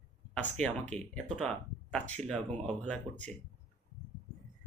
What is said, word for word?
আজকে আমাকে এতটা তাচ্ছিল্য এবং অবহেলা করছে।